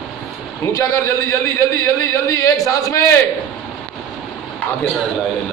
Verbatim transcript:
ऊंचा कर, जल्दी जल्दी जल्दी जल्दी जल्दी, एक सांस में। आगे